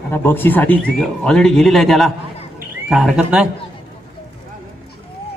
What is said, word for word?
आता बक्षीस आधी ऑलरेडी गेलेलं आहे त्याला, काय हरकत नाही.